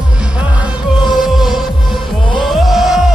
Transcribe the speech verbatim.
(no speech)